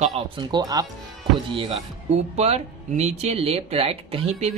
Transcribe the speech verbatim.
का ऑप्शन को आप खोजिएगा। ऊपर नीचे लेफ्ट राइट कहीं पे भी